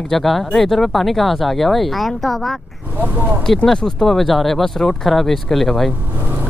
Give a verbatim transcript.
जगह। अरे इधर पे पानी कहाँ से आ गया भाई? आई एम तो अबाक। कितना सुस्तों पे जा रहे हैं, बस रोड खराब है इसके लिए भाई।